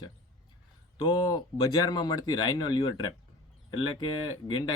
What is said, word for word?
છે. તો બજારમાં મળતી રાઇનો લ્યોર ટ્રેપ એટલે કે ગેંડા